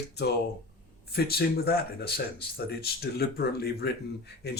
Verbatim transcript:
fits in with that in a sense, that it's deliberately written in